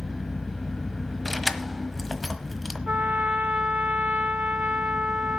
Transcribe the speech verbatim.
(no speech)